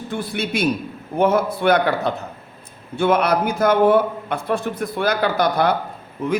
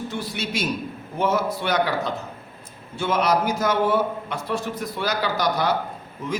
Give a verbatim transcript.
To sleeping, वह सोया करता था। जो वह आदमी था वह स्पष्ट रूप से सोया करता था विथ